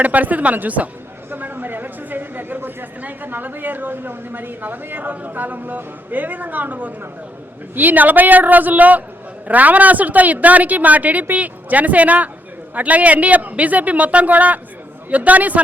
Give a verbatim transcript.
పరిస్థితి మనం చూసాం. మరి ఎలక్షన్స్ అయితే దగ్గరకు వచ్చేస్తున్నాయి. ఇంకా నలభై ఏడు రోజులు ఉంది. మరి నలభై ఏడు రోజుల కాలంలో ఏ విధంగా ఉండబోతున్నారు? ఈ నలభై ఏడు రోజుల్లో రావణాసుడితో యుద్ధానికి మా టీడీపీ, జనసేన అట్లాగే ఎన్డీఏ, బీజేపీ మొత్తం కూడా యుద్ధాన్ని